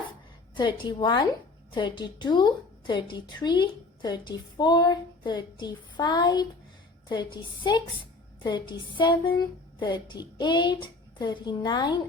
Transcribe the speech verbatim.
thirty-one, thirty-two, thirty-three, thirty-four, thirty-five, thirty-six, thirty-seven, thirty-eight, thirty-nine,